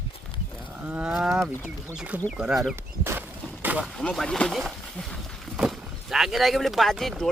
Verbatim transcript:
આ બીજું ડોશી ખબું કરારો વાહ આમાં બાજી બાજી લાગે લાગે પેલી બાજી